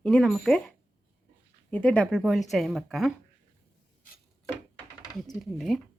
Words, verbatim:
ഇനി നമുക്ക് ഇത് ഡബിൾ ബോയിൽ ചെയ്യാൻ വെക്കാം. വെച്ചിട്ടുണ്ട്.